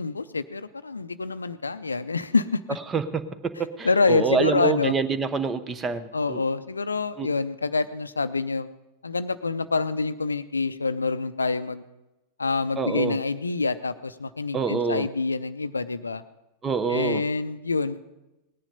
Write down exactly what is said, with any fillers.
Lungkot, eh, pero parang hindi ko naman kaya, ganun. Pero ayun, Oo, alam siguro mo ano ganyan din ako nung umpisa, hmm, Oo, siguro hmm. yun, kagaya ng nasabi niyo, ang ganda po na parang nandun yung communication, marunong tayong mag, ah, magbigay ng Oo. idea tapos makinig din sa Oo. idea ng iba, 'di ba? Oo. And yun.